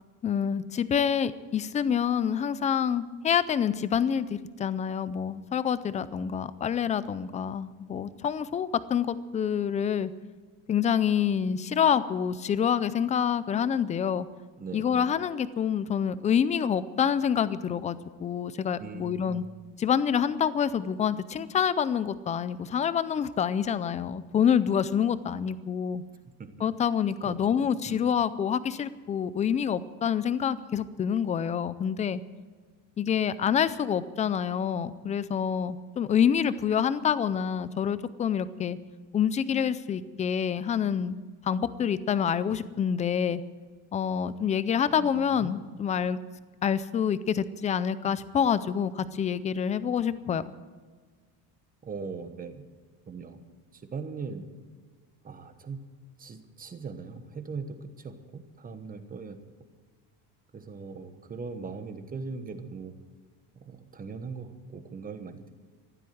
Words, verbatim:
그 집에 있으면 항상 해야 되는 집안일들 있잖아요. 뭐 설거지라든가 빨래라든가 뭐 청소 같은 것들을 굉장히 싫어하고 지루하게 생각을 하는데요. 네. 이걸 하는 게 좀 저는 의미가 없다는 생각이 들어 가지고 제가 뭐 이런 음. 집안일을 한다고 해서 누구한테 칭찬을 받는 것도 아니고 상을 받는 것도 아니잖아요. 돈을 누가 주는 것도 아니고. 그렇다 보니까 그렇죠. 너무 지루하고 하기 싫고 의미가 없다는 생각이 계속 드는 거예요. 근데 이게 안 할 수가 없잖아요. 그래서 좀 의미를 부여한다거나 저를 쪼끔 이렇게 움직일 수 있게 하는 방법들이 있다면 알고 싶은데 어 좀 얘기를 하다 보면 좀 알 알 수 있게 되지 않을까 싶어 가지고 같이 얘기를 해 보고 싶어요. 어 네. 그럼요. 집안일 아 참 지치잖아요. 해도 해도 끝이 없고 다음날 또 해야 되고. 그래서 그런 마음이 느껴지는 게 너무 어 당연한 것 같고 공감이 많이 돼요.